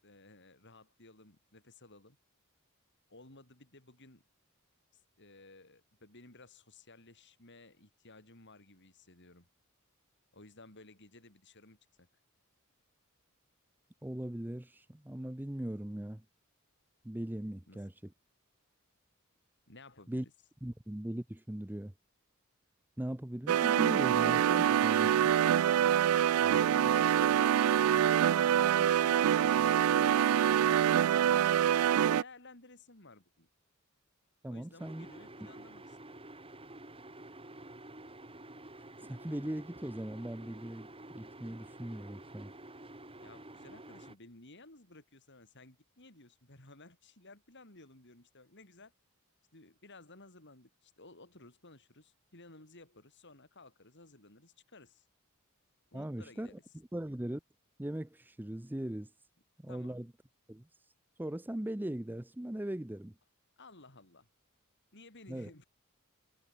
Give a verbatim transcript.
Eee, rahatlayalım, nefes alalım. Olmadı bir de bugün eee, benim biraz sosyalleşme ihtiyacım var gibi hissediyorum. O yüzden böyle gece de bir dışarı mı çıksak? Olabilir ama bilmiyorum ya. Beli mi Nasıl? gerçek? Ne Beli, yapabiliriz? beli düşündürüyor. Ne yapabiliriz? Bilmiyorum ya. Sen ne diyorsun? Değerlendiresim var bugün. O Tamam yüzden bu sen gece bir planlamak istiyorum. sen Beli'ye git o zaman. Ben Beli'ye gitmeyi düşünmüyorum şu an. Ya güzel arkadaşım beni niye yalnız bırakıyorsun hemen? Sen git niye diyorsun? Beraber bir şeyler planlayalım diyorum işte bak ne güzel. İşte birazdan hazırlandık. İşte o- otururuz, konuşuruz, planımızı yaparız. Sonra kalkarız, hazırlanırız, çıkarız. Tamam Montlara işte. gideriz. Mutfağa gideriz. Yemek pişiririz, yeriz. Tamam. Oralarda takılırız. Sonra sen Beli'ye gidersin, ben eve giderim. Allah Allah. Niye beni Evet.